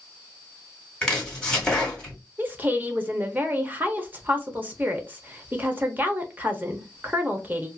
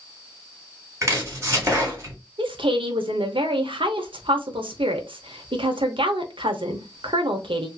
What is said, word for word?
Miss Katy was in the very highest possible spirits because her gallant cousin, Colonel Katy,